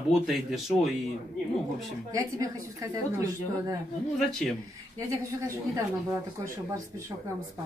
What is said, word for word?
Работает дешево и, ну, в общем... Я тебе хочу сказать одно, вот что, да. Ну, зачем? Я тебе хочу сказать, что недавно было такое, что Барс пришел к нам спать.